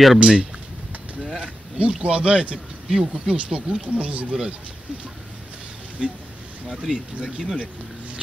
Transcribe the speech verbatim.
Вербный. Да. Куртку отдайте. Пиво купил, что куртку можно забирать? Смотри, закинули.